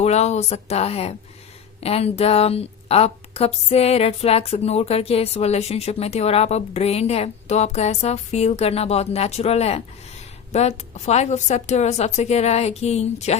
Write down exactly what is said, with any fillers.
थोड़ा हो सकता है। एंड uh, आप कब से रेड फ्लैग्स इग्नोर करके इस रिलेशनशिप में थे और आप अब ड्रेन्ड है, तो आपका ऐसा फील करना बहुत नेचुरल है। बट फाइव ऑफ सेप्टेम्बर आपसे कह रहा है कि चाहे